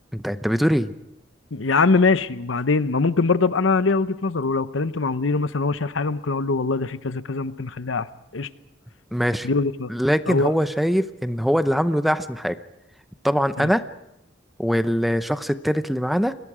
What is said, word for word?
انت انت بتقول ايه؟ يا عم ماشي، وبعدين ما ممكن برضه ابقى انا ليا وجهة نظر، ولو اتكلمت مع مديره مثلا هو شايف حاجه ممكن اقول له والله ده في كذا كذا ممكن نخليها احسن، قشطه. دي ماشي. وجهة نظر لكن هو. هو شايف ان هو اللي عامله ده احسن حاجة. طبعا انا والشخص التالت اللي معانا